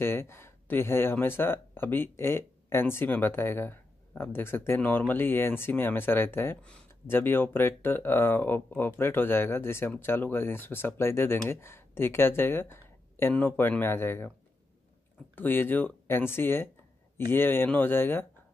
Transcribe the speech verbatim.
है तो यह हमेशा अभी ए एन सी में बताएगा। आप देख सकते हैं नॉर्मली ये एन सी में हमेशा रहता है। जब ये ऑपरेट ऑपरेट हो जाएगा, जैसे हम चालू कर इसमें सप्लाई दे देंगे तो ये क्या आ जाएगा, एन ओ पॉइंट में आ जाएगा। तो ये जो एन सी है ये एन ओ हो जाएगा